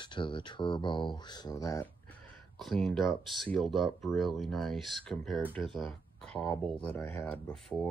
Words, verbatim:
to the turbo, so that cleaned up, sealed up really nice compared to the cobble that I had before.